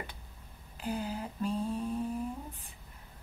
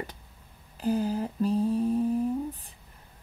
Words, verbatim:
It means